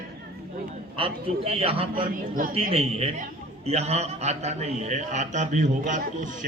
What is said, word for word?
अब चूंकि यहाँ पर होती नहीं है, यहाँ आता नहीं है, आता भी होगा तो